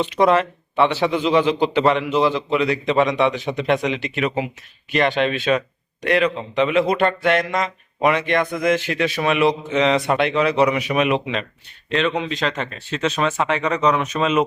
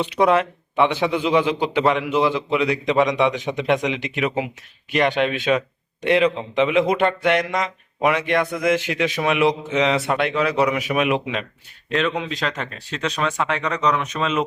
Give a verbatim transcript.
Post করা হয় তাদের সাথে যোগাযোগ করতে পারেন, যোগাযোগ করে দেখতে পারেন তাদের সাথে ফ্যাসিলিটি কিরকম কি আসে বিষয় এরকম। তাহলে হুটহাট যায় না, অনেকে আছে যে শীতের সময় লোক ছাঁটাই করে গরমের সময় লোক নেয়, এরকম বিষয় থাকে। শীতের সময় ছাঁটাই করে গরমের সময় লোক